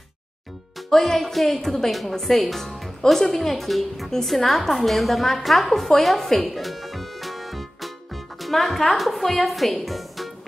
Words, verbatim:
Oi, Aikei, tudo bem com vocês? Hoje eu vim aqui ensinar a parlenda Macaco foi à feira. Macaco foi à feira.